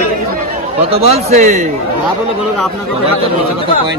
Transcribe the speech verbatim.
কত বলছে? না বলে বলো আপনাকে কথা কয়